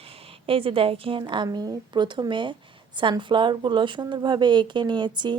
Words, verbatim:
এই যে দেখেন আমি প্রথমে সানফ্লাওয়ারগুলো সুন্দরভাবে এঁকে নিয়েছি।